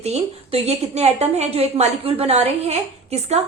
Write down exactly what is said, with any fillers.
तीन। तो ये कितने एटम है जो एक मॉलिक्यूल बना रहे हैं, किसका,